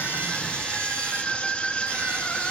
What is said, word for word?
(no speech)